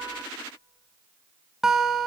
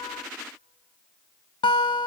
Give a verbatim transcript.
(no speech)